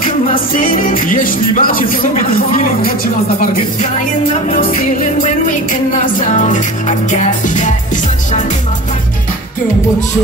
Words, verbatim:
Jeśli macie w sobie ten feeling, chodźcie nas na parkiet.